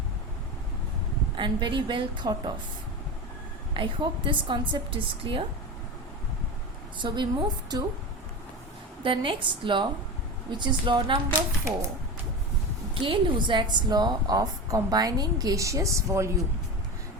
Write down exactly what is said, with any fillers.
and very well thought of. I hope this concept is clear. So we move to the next law, which is law number four, Gay-Lussac's law of combining gaseous volume.